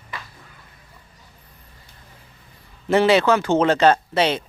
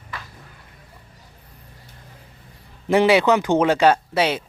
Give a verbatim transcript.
หนึ่งได้ความถูกแล้วก็ได้